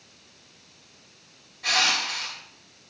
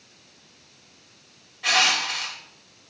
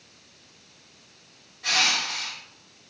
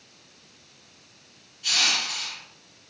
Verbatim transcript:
(no speech)